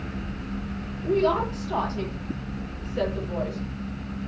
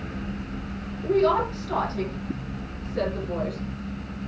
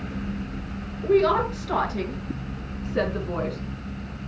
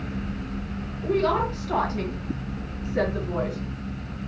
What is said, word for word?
"We aren't starting," said the voice.